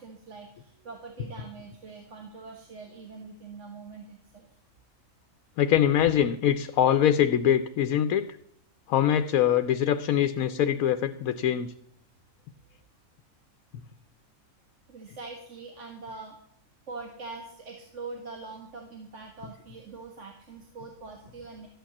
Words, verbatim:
actions like property damage were controversial even within the movement itself. I can imagine it's always a debate, isn't it? How much uh, disruption is necessary to affect the change? Precisely, and the podcast explored the long term impact of the, those actions, both positive and